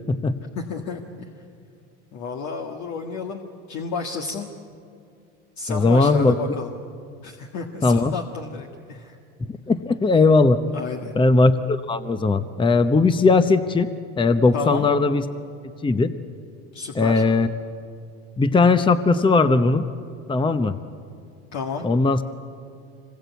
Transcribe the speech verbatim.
Vallahi olur, oynayalım. Kim başlasın? O Sen başla zaman hadi bak, bakalım. Sana da tamam. attım direkt. Eyvallah. Haydi. Ben başlıyorum abi o zaman. Ee, bu bir siyasetçi. Ee, Tamam. doksanlarda bir siyasetçiydi. Süper. Ee, bir tane şapkası vardı bunun. Tamam mı? Tamam. Ondan